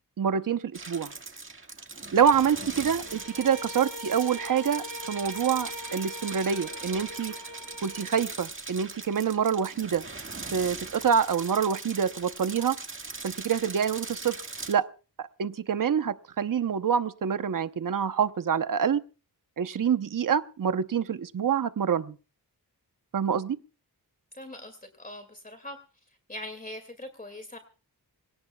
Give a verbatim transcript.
مرتين في الأسبوع. لو عملتِ كده، أنتِ كده كسرتِ أول حاجة في موضوع الاستمرارية، إن أنتِ كنتِ خايفة إن أنتِ كمان المَرّة الوحيدة ت تتقطع أو المَرّة الوحيدة تبطّليها، فأنتِ كده هترجعي لنقطة الصفر، لأ، أنتِ كمان هتخلّي الموضوع مستمر معاكِ، إن أنا هاحافظ على الأقل عشرين دقيقة مرتين في الأسبوع هاتمرّنهم، فاهمة قصدي؟ فاهمة قصدِك آه، بصراحة يعني هي فكرة كويسة.